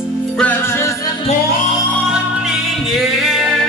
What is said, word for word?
Precious morning, yeah.